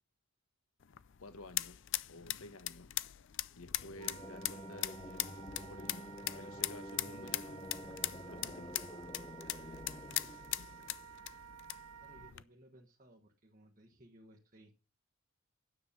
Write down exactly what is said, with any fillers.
cuatro años o seis años y después te das cuenta de que, que los cielos al sur del mundo ya no es Claro, yo también lo he pensado porque como te dije yo estoy